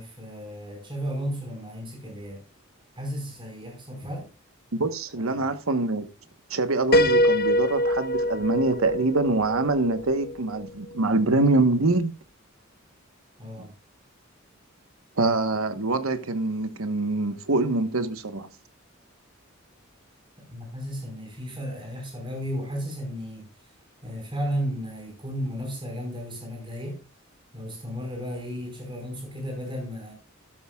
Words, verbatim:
في تشافي الونسو لما هيمسك الريال؟ حاسس هيحصل فرق بص، اللي انا ولا؟ عارفه ان تشابي الونزو كان بيدرب حد في المانيا تقريبا، وعمل نتائج مع ال- مع البريميوم ليج. اه. فالوضع كان كان فوق الممتاز بصراحه. انا حاسس ان في فرق هيحصل اوي، وحاسس ان آه، فعلا هيكون منافسة جامدة اوي السنة الجاية لو استمر بقى ايه تشافي الونسو كده، بدل ما